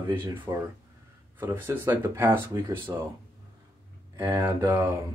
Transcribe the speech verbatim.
vision for for the since like the past week or so, and um,